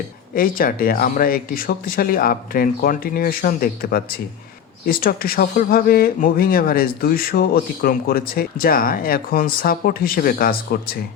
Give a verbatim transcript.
এই চার্টে আমরা একটি শক্তিশালী আপ ট্রেন্ড কন্টিনিউয়েশন দেখতে পাচ্ছি। স্টকটি সফলভাবে মুভিং এভারেজ দুইশো অতিক্রম করেছে, যা এখন সাপোর্ট হিসেবে কাজ করছে।